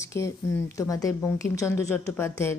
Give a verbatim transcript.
আজকে তোমাদের বঙ্কিমচন্দ্র চট্টোপাধ্যায়ের